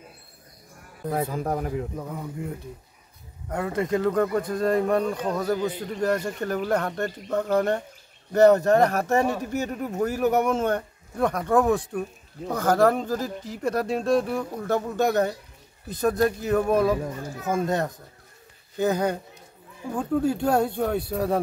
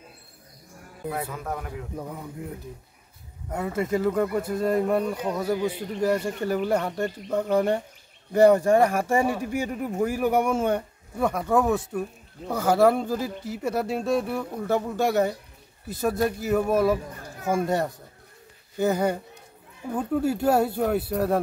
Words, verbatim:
প্ৰায় ঘণ্টা মানে বিৰতি বিৰতি আৰু তেখেতলোকে কৈছে যে ইমান সহজে বস্তুটো বেয়া হৈছে কেলে বোলে হাতে টিপাৰ কাৰণে বেয়া হৈছে আৰু হাতে নিটিপি এইটোতো ভৰি লগাব নোৱাৰে এইটো হাতৰ বস্তু সাধাৰণ যদি টিপ এটা দিওঁতে এইটো উল্টা পুল্টা গায় পিছত যে কি হ'ব অলপ সন্দেহ আছে সেয়েহে ভোটটো দি থৈ আহিছোঁ আৰু ঈশ্বৰে জানে